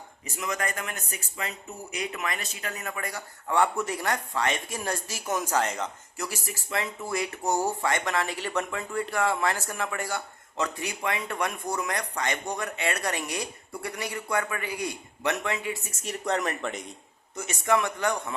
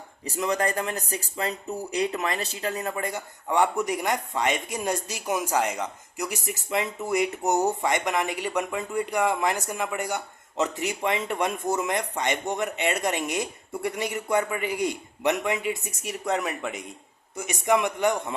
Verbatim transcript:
इसमें बताया था मैंने six point two eight minus theta लेना पड़ेगा। अब आपको देखना है फाइव के नज़दीक कौन सा आएगा, क्योंकि सिक्स पॉइंट टू एट को फाइव बनाने के लिए वन पॉइंट टू एट का माइनस करना पड़ेगा, और थ्री पॉइंट वन फोर में फाइव को अगर ऐड करेंगे तो कितने की रिक्वायर पड़ेगी, वन पॉइंट एट सिक्स की रिक्वायरमेंट पड़ेगी। तो इसका मतलब हम